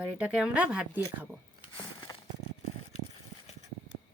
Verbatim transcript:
আর এটাকে আমরা ভাত দিয়ে খাবো।